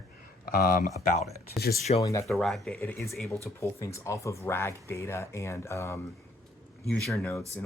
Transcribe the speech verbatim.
um, about it. It's just showing that the RAG data, it is able to pull things off of RAG data and um, use your notes in